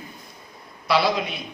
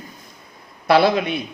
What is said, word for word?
தலைவலி